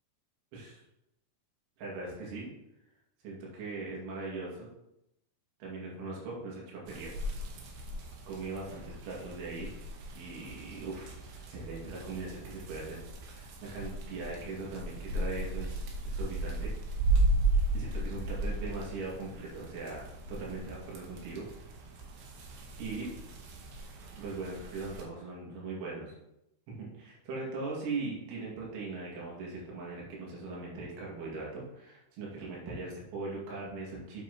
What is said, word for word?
Pues, la verdad es que sí. Siento que es maravilloso. También lo conozco, pues he hecho pelear. Comí bastantes platos de ahí y uff, excelente la combinación que se puede hacer. La cantidad de queso también que trae eso es exorbitante. Y siento que es un plato demasiado completo, o sea, totalmente de acuerdo contigo. Y los huevos fritos todos son, son muy buenos. Sobre todo si tienen proteína, digamos, de cierta manera, que no sea solamente el carbohidrato, sino que realmente haya este pollo, carne, salchicha